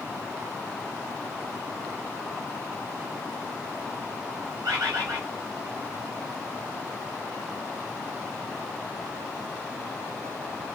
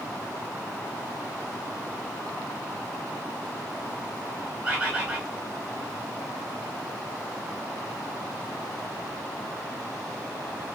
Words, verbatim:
(no speech)